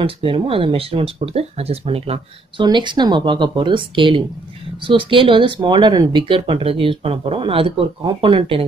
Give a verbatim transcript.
வேணுமோ அந்த மெஷர்மெண்ட்ஸ் கொடுத்து அட்ஜஸ்ட் பண்ணிக்கலாம். ஸோ நெக்ஸ்ட் நம்ம பார்க்க போகிறது ஸ்கேலிங். ஸோ ஸ்கேல் வந்து ஸ்மாலர் அண்ட் பிக்கர் பண்ணுறதுக்கு யூஸ் பண்ண போகிறோம். நான் அதுக்கு ஒரு காம்பனண்ட் எனக்கு